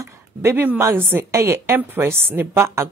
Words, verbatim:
Baby magazine eye Empress ne ba